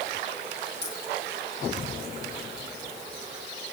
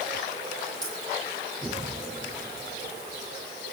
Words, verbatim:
(no speech)